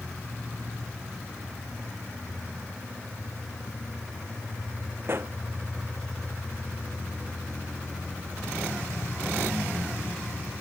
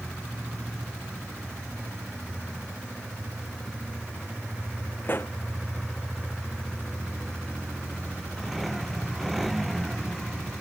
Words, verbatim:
(no speech)